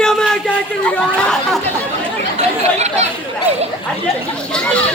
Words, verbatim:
கேக்குறீங்க